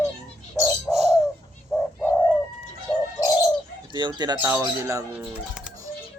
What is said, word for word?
Ito yung tinatawag nilang